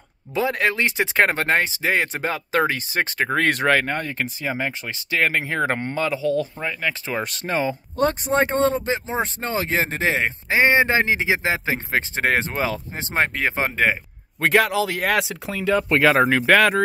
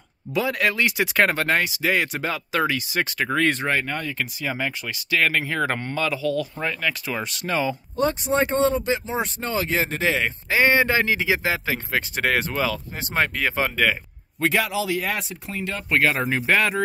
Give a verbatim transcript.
But at least it's kind of a nice day. It's about thirty-six degrees right now. You can see I'm actually standing here at a mud hole right next to our snow. Looks like a little bit more snow again today. And I need to get that thing fixed today as well. This might be a fun day. We got all the acid cleaned up. We got our new battery.